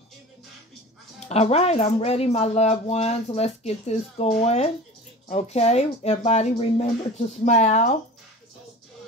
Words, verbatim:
All right, I'm ready, my loved ones. Let's get this going. Okay, everybody remember to smile.